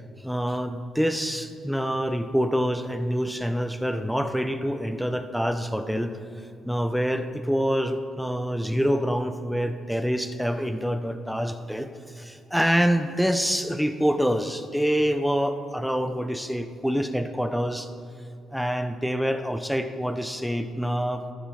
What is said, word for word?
Uh, this uh, reporters and news channels were not ready to enter the Taj Hotel, uh, where it was uh, zero ground where terrorists have entered the Taj Hotel. And this reporters, they were around what you say police headquarters, and they were outside what you say. Uh,